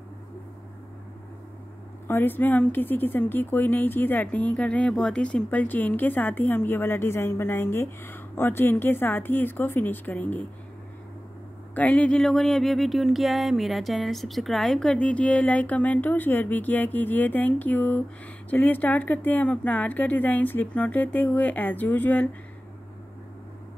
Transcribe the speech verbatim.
और इसमें हम किसी किस्म की कोई नई चीज़ ऐड नहीं कर रहे हैं। बहुत ही सिंपल चेन के साथ ही हम ये वाला डिज़ाइन बनाएंगे और चेन के साथ ही इसको फिनिश करेंगे। काइंडली जिन लोगों ने अभी अभी ट्यून किया है मेरा चैनल सब्सक्राइब कर दीजिए, लाइक कमेंट और शेयर भी किया कीजिए। Thank you. चलिए स्टार्ट करते हैं हम अपना आज का डिज़ाइन। स्लिप नॉट लेते हुए एज़ यूजुअल